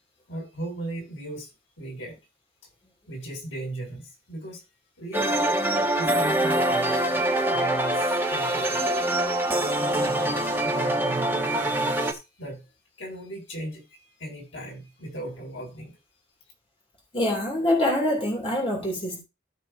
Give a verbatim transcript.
or how many views we get, which is dangerous because real life is not that can only change any time without a warning. Yeah, that another thing I notice is